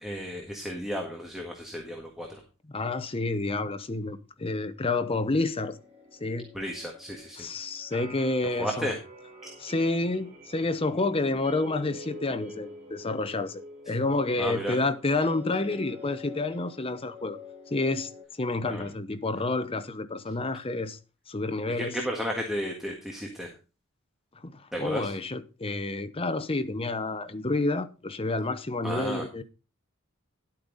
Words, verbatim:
Eh, es el Diablo, no sé si lo conoces, el Diablo cuatro. Ah, sí, Diablo, sí. Eh, creado por Blizzard, sí. Blizzard, sí, sí, sí. Sé que... ¿Lo jugaste? Son... Sí, sé que es un juego que demoró más de siete años en desarrollarse. Es como que ah, te, da, te dan un tráiler y después de siete años se lanza el juego. Sí, es, sí me encanta. Ah. Es el tipo rol, creación de personajes, subir niveles. ¿Qué, qué personaje te, te, te hiciste? ¿Te acuerdas? Oh, yo, eh, claro, sí, tenía el druida, lo llevé al máximo nivel. Ah.